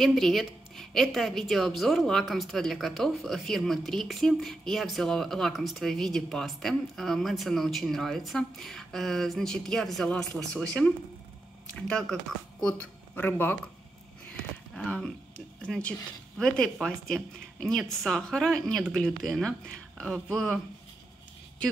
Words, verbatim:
Всем привет! Это видеообзор лакомства для котов фирмы Trixie. Я взяла лакомство в виде пасты. Мэнсону очень нравится. Значит, я взяла с лососем, так как кот рыбак. Значит, в этой пасте нет сахара, нет глютена. В